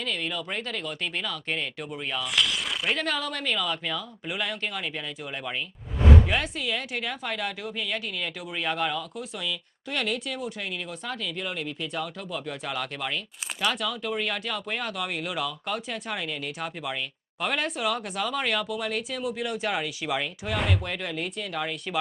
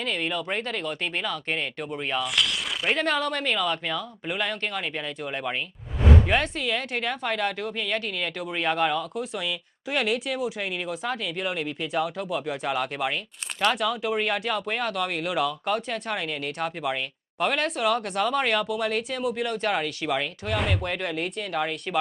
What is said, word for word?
နေပြီလို့ပရိသတ်တွေကိုတင်ပေးလာခဲ့တဲ့တိုဘရီယာပရိသတ်များအားလုံးပဲမင်္ဂလာပါခင်ဗျာ Blue Lion King ကနေပြန်လဲကြိုလိုက်ပါတယ် U S C ရဲ့ Titan Fighter twoအဖြစ်ရပ်တည်နေတဲ့တိုဘရီယာကတော့အခုဆိုရင်သူ့ရဲ့လေ့ကျင့်မှု training တွေကိုစတင်ပြုလုပ်နေပြီဖြစ်ကြောင်းထုတ်ဖော်ပြောကြားလာခဲ့ပါတယ်ဒါကြောင့်တိုဘရီယာတယောက်ပွဲရသွားပြီလို့တော့ကောက်ချက်ချနိုင်တဲ့အနေအထားဖြစ်ပါတယ်ဘာပဲလဲဆိုတော့ကစားသမားတွေကပုံမှန်လေ့ကျင့်မှုပြုလုပ်ကြတာတွေရှိပါတယ်ထို့ရမယ့်ပွဲအတွက်လေ့ကျင့်တာတွေရှိပါ